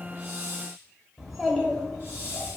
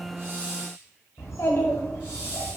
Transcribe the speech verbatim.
Salut.